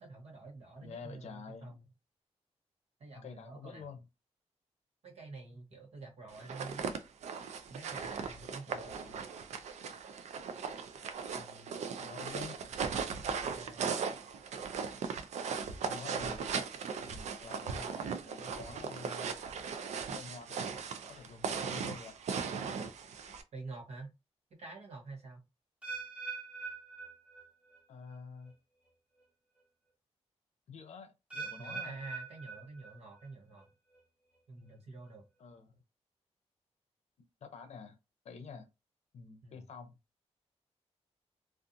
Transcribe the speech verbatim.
Thích không có đổi đỏ nó chết Ghê vậy luôn hay trời. không. Nó dọc Cây nào đỏ cũng biết mà. luôn. Mấy cây này kiểu tôi gặp rồi nên mấy cây này tôi cũng chịu. Vị ngọt hả? Cái trái nó ngọt hay sao? À, nhựa nhựa của nó à, à cái nhựa cái nhựa ngọt cái nhựa ngọt nhưng đừng siro được. Ừ. Đáp án nè, bảy nha. Ừ, ừ. Cây phong.